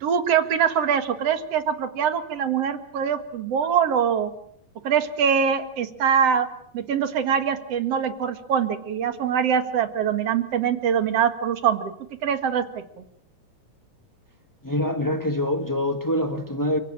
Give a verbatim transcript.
¿Tú qué opinas sobre eso? ¿Crees que es apropiado que la mujer juegue fútbol o, o crees que está metiéndose en áreas que no le corresponde, que ya son áreas predominantemente dominadas por los hombres? ¿Tú qué crees al respecto? Mira, mira que yo, yo tuve la fortuna de